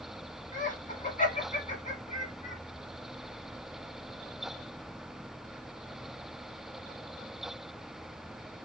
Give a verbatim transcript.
(no speech)